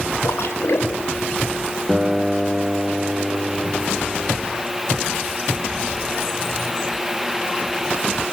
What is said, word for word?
(no speech)